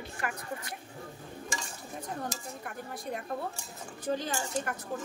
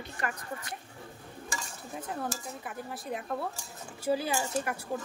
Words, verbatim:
কি কাজ করছে। ঠিক আছে, তোমাদেরকে আমি কাজের মাসি দেখাবো। চলি আর সেই কাজ করতে